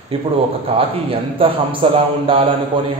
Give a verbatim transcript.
ఇప్పుడు ఒక కాకి ఎంత హంసలా ఉండాలనుకొని